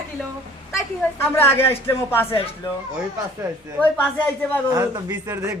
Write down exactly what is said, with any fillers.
দিল তাই কি হইছে আমরা আগে আসলাম ও পাশে আসলো ওই পাশে আসছে ওই পাশে আইছে বাবা তো বিচের